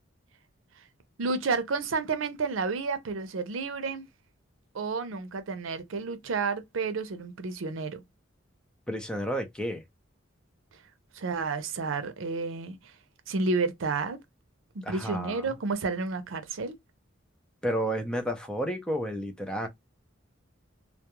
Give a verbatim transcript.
Luchar constantemente en la vida, pero ser libre, o nunca tener que luchar, pero ser un prisionero. ¿Prisionero de qué? O sea, estar eh, sin libertad, un prisionero, Ajá. como estar en una cárcel. ¿Pero es metafórico o es literal?